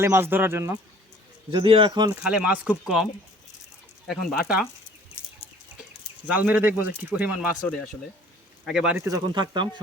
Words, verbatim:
খালে মাছ ধরার জন্য, যদিও এখন খালে মাছ খুব কম, এখন বাটা জাল মেরে দেখবো যে কি পরিমাণ মাছ ওঠে। আসলে আগে বাড়িতে যখন থাকতাম